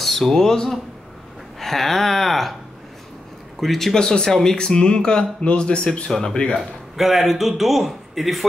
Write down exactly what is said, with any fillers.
Souza. Ah, Curitiba Social Mix nunca nos decepciona. Obrigado. Galera, o Dudu, ele foi